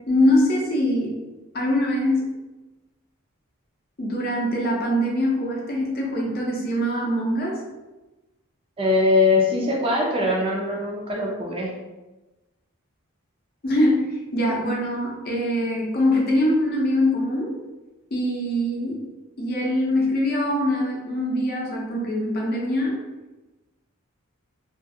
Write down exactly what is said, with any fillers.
No sé si alguna vez durante la pandemia jugaste este jueguito que se llamaba Among Us. Eh, sí sé cuál, pero no, no, nunca lo jugué. Ya, bueno, eh, como que teníamos un amigo en común y, y él me escribió una- un día, o sea, como que en pandemia,